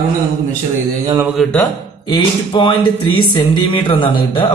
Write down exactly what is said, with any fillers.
നമുക്ക് മെഷർ ചെയ്ത് കഴിഞ്ഞാൽ നമുക്ക് കിട്ടുക എയ്റ്റ് പോയിന്റ് ത്രീ സെന്റിമീറ്റർ എന്നാണ് കിട്ടുക.